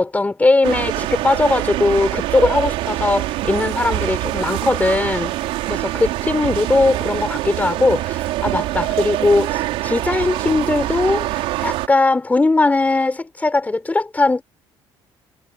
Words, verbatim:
어떤 게임에 깊이 빠져가지고 그쪽을 하고 싶어서 있는 사람들이 좀 많거든. 그래서 그 팀은 유독 그런 것 같기도 하고, 아 맞다, 그리고 디자인 팀들도 약간 본인만의 색채가 되게 뚜렷한